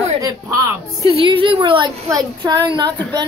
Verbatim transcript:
It pops. Because usually we're like like trying not to bend